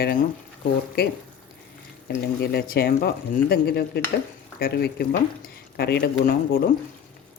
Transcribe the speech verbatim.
കിഴങ്ങും കൂർക്കയും അല്ലെങ്കിൽ ചേമ്പോ എന്തെങ്കിലുമൊക്കെ ഇട്ട് കറി വയ്ക്കുമ്പം കറിയുടെ ഗുണവും കൂടും,